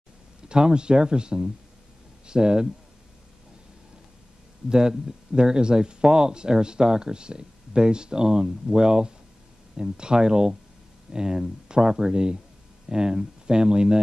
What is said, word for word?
Thomas Jefferson said that there is a false aristocracy based on wealth and title and property and family name.